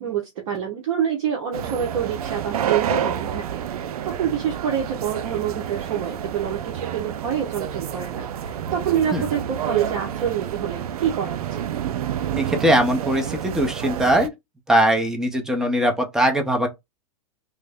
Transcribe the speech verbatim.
বুঝতে পারলাম। ধরুন এই যে অনেক সময় তো রিক্সা বা ট্রেন বন্ধ থাকে। তখন বিশেষ করে এই যে বড় ধর্মঘটের সময় দেখবেন অনেক কিছু কিন্তু ভয়ে চলাচল করে না। তখন নিরাপত্তার কোথাও এই যে আশ্রয় নিতে হলে কি করা উচিত? এক্ষেত্রে এমন পরিস্থিতি দুশ্চিন্তার, তাই নিজের জন্য নিরাপত্তা আগে ভাবা